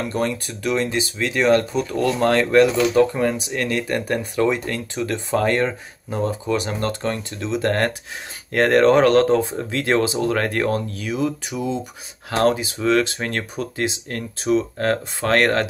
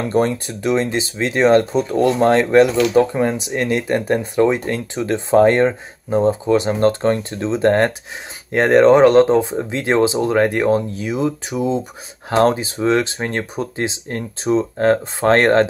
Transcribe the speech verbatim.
I'm going to do in this video, I'll put all my valuable documents in it and then throw it into the fire. No, of course I'm not going to do that. Yeah, there are a lot of videos already on YouTube how this works when you put this into a fire. I